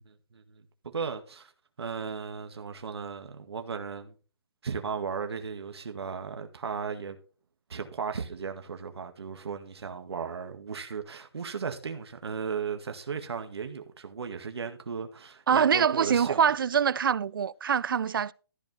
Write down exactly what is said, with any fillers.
嗯嗯嗯。不过，嗯、怎么说呢？我本人喜欢玩儿的这些游戏吧，它也挺花时间的。说实话，比如说你想玩儿巫师，巫师在 Steam 上，呃，在 Switch 上也有，只不过也是阉割，啊，阉割过的那个不行，性能。画质真的看不过，看看不下去。